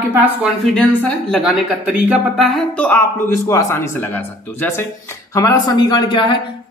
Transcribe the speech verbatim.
आपके पास कॉन्फिडेंस है, लगाने का तरीका पता है, तो आप लोग इसको आसानी से लगा सकते हो। जैसे हमारा समीकरण क्या है,